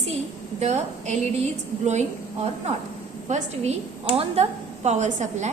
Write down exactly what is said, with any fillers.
see the L E D is glowing or not. First we on the power supply.